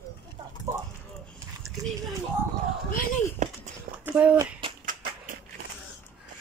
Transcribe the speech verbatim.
Cái này vào này. Quay ơi.